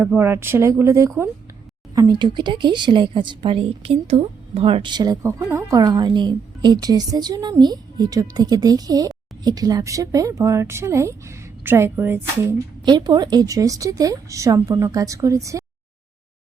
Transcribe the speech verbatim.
ভরাট সেলাইগুলো দেখুন। আমি টুকিটাকি সেলাই কাজ পারি, কিন্তু ভরাট সেলাই কখনো করা হয়নি। এই ড্রেসের জন্য আমি ইউটিউব থেকে দেখে একটি লাভ শেপের ভরাট সেলাই ট্রাই করেছি। এরপর এই ড্রেসটিতে সম্পূর্ণ কাজ করেছি।